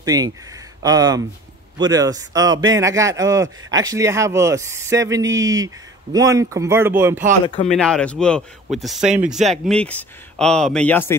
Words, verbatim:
thing. Um, what else? Uh, man, I got, uh, actually I have a seventy-one convertible Impala coming out as well with the same exact mix. Uh, man, y'all stay